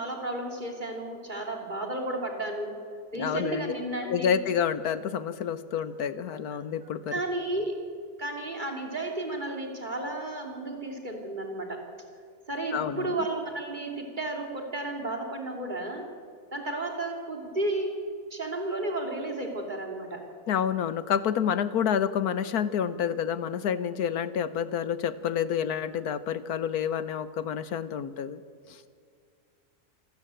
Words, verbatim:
చాలా ప్రాబ్లమ్స్ చేశాను. చాలా బాధలు కూడా పడ్డాను. రీసెంట్‌గా అవునండి. నిన్నండి నిజాయితీగా ఉంటే అంత సమస్యలొస్తూ ఉంటాయిగా. అలా ఉంది ఇప్పుడు పరిస్థితి. కానీ, కానీ ఆ నిజాయితీ మనల్ని చాలా ముందుకు తీసుకెళ్తుందనమాట. సరే ఇప్పుడు అవునవును. వాళ్ళు మనల్ని తిట్టారు, కొట్టారని బాధపడినా గూడా, దాని తర్వాత కొద్ది క్షణంలోనే వాళ్ళు రియలైజ్ అయిపోతారనమాట. అవునవును. కాకపోతే మనకు కూడా అదొక మనశ్శాంతి ఉంటది కదా! మన సైడ్ నుంచి ఎలాంటి అబద్ధాలు చెప్పలేదు, ఎలాంటి దాపరికాలు లేవనే ఒక మనశ్శాంతి ఉంటది.